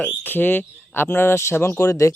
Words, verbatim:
খেয়ে আপনারা সেবন করে দেখ